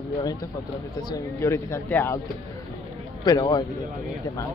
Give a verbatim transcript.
Ovviamente ho fatto una prestazione migliore di tante altre, però evidentemente manca.